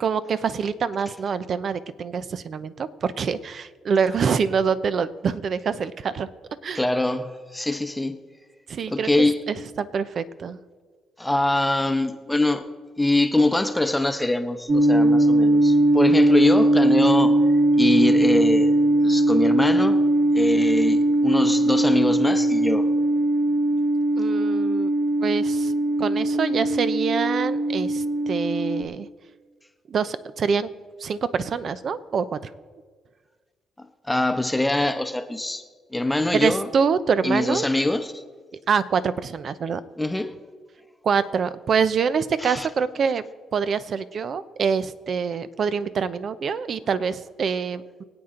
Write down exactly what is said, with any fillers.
como que facilita más, ¿no? El tema de que tenga estacionamiento, porque luego si no, ¿dónde, lo, dónde dejas el carro? Claro, sí, sí, sí. Sí, creo que es- Ok, eso está perfecto. am, bueno, ¿y como cuántas personas seríamos? O sea, más o menos. Por ejemplo, yo planeo ir eh, pues, con mi hermano, eh, unos dos amigos más y yo. Mm, pues con eso ya serían, este, dos, serían cinco personas, ¿no? O cuatro. Ah, pues sería, o sea, pues mi hermano, ¿Eres yo tú, tu y mis dos hermano? amigos. Ah, cuatro personas, ¿verdad? Ujú. Cuatro. Pues yo en este caso creo que podría ser yo, este, podría invitar a mi novio y tal vez eh,